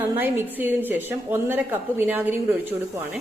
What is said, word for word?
നന്നായി മിക്സ് ചെയ്തതിനു ശേഷം ഒന്നര കപ്പ് വിനാഗിരിയും കൂടി ഒഴിച്ചു കൊടുക്കുവാണ്.